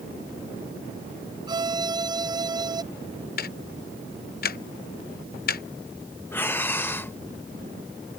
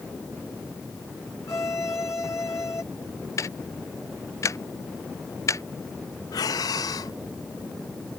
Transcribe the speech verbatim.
(no speech)